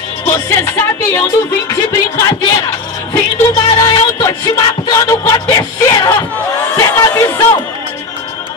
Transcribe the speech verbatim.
Você sabe, eu não vim de brincadeira. Vim do Maranhão, tô te matando com a peixeira. Pega a visão.